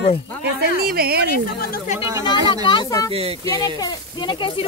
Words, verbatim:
Que ese nivel. Por eso cuando se termina la casa, que, que, tiene, que, tiene que decir